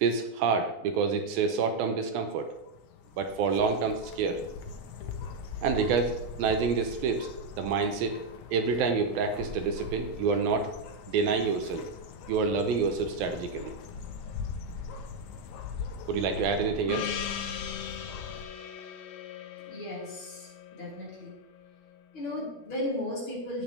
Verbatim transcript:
feels hard because it's a short-term discomfort, but for long-term scare. And recognizing this flips the mindset every time you practice the discipline, you are not denying yourself, you are loving yourself strategically. Would you like to add anything else? Yes, definitely. You know, when most people